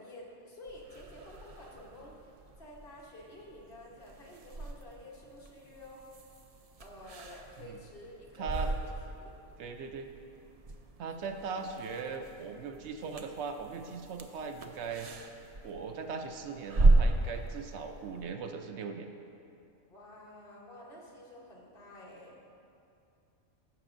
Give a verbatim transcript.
也所以结结婚方法成功在大学，因为你刚刚讲他一直换专业，是不是又要呃推迟一个？他，对对对，他在大学，我没有记错的话，我没有记错的话，应该我我在大学四年嘛，他应该至少五年或者是六年。哇哇，那牺牲很大哎。